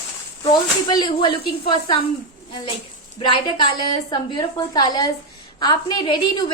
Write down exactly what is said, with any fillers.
For all people who are looking for some uh, like brighter colors, some beautiful colors, आपने ready to